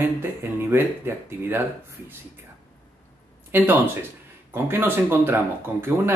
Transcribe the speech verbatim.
el nivel de actividad física. Entonces, ¿con qué nos encontramos? Con que una